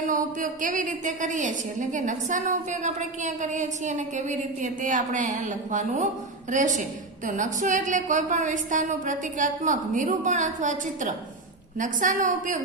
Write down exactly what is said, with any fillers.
નો ઉપયોગ કેવી રીતે કરીએ છીએ એટલે કે નકશાનો ઉપયોગ આપણે ક્યાં કરીએ છીએ અને કેવી રીતે તે આપણે અહીંયા લખવાનું રહેશે. તો નકશો એટલે કોઈ પણ વિસ્તારનું પ્રતિકાત્મક નિરૂપણ અથવા ચિત્ર. નકશાનો ઉપયોગ